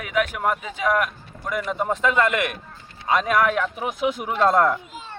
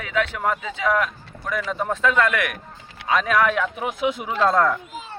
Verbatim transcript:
हिदायशी मातेच्या पुढे नतमस्तक झाले आणि हा यात्रोत्सव सुरू झाला।